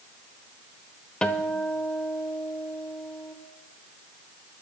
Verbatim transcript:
(no speech)